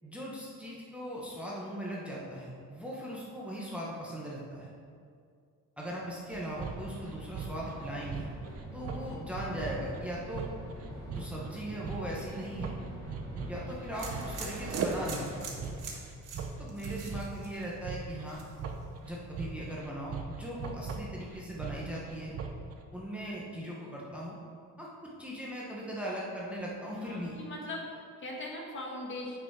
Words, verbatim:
जो जिस चीज़ को स्वाद मुँह में लग जाता है, वो फिर उसको वही स्वाद पसंद रहता है। अगर आप इसके अलावा कोई उसको दूसरा स्वाद खिलाएँगे, तो वो जान जाएगा कि या तो जो सब्ज़ी है वो वैसी नहीं है, या तो फिर आप उस तरीके से बना नहीं पाए। तो मेरे दिमाग में ये रहता है कि हाँ, जब कभी भी अगर बनाओ, जो वो असली तरीके से बनाई जाती है, उनमें चीज़ों को करता हूँ। हाँ, कुछ चीज़ें मैं कभी-कदा अलग करने लगता हूँ फिर भी। कि मतलब कहते हैं ना फाउंडेशन